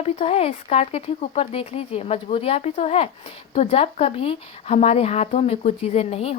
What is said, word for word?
भी तो है, इस कार्ड के ठीक ऊपर देख लीजिए, मजबूरियाँ भी तो है। तो जब कभी हमारे हाथों में कुछ चीज़ें नहीं